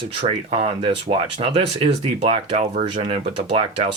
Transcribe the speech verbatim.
trait on this watch. Now this is the Black Dial version, and with the Black Dial